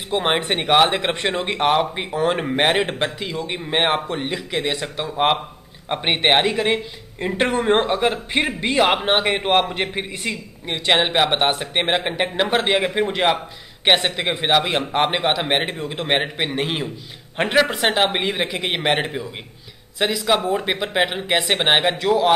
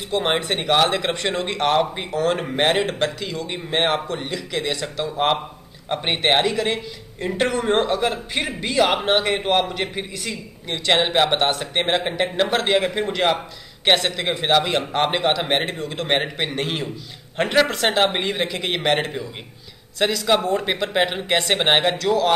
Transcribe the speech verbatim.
इसको माइंड से निकाल दे। करप्शन होगी, आपकी ऑन मेरिट भर्ती होगी, मैं आपको लिख के दे सकता हूं। आप अपनी तैयारी करें, इंटरव्यू में हो, अगर फिर भी आप ना करें तो आप मुझे फिर इसी चैनल पे आप बता सकते हैं, मेरा कांटेक्ट नंबर दिया गया, फिर मुझे आप कह सकते हैं कि फिदा भाई आपने कहा था मेरिट पे होगी, तो मेरिट पे नहीं हो। हंड्रेड परसेंट आप बिलीव रखें कि ये मेरिट पे होगी। सर इसका बोर्ड पेपर पैटर्न कैसे बनाएगा? जो